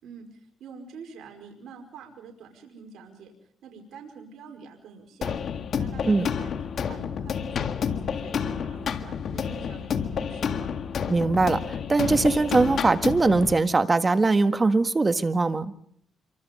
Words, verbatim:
嗯，用真实案例、漫画或者短视频讲解，那比单纯标语啊更有效。那大家嗯，也会更快的快速确认资讯，不用管知识上面的模式。明白了。但这些宣传方法真的能减少大家滥用抗生素的情况吗？